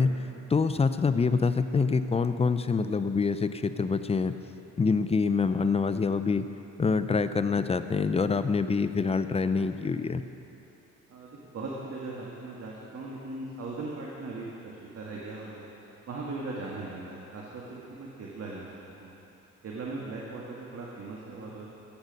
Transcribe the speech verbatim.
तो साथ-साथ आप ये बता सकते हैं कि कौन-कौन से मतलब अभी ऐसे क्षेत्र बचे हैं, जिनकी मेहमान नवाज़ी आप अभी अ, ट्राई करना चाहते हैं जो और आपने अभी फ़िलहाल ट्राई नहीं की हुई है? अ, देखिए बहुत सी जगह मैं मैं जा चुका हूँ, लेकिन साउदर्न पार्ट में अभी अफ्रीका रह गया और वहाँ पे मेरा जाना है अभी तक। ख़ास तौर पे तो मैं केरला जा चुका हूँ। केरला में ब्लैक वाटर बड़ा फ़ेमस है और